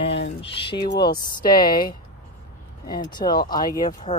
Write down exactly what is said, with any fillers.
and she will stay until I give her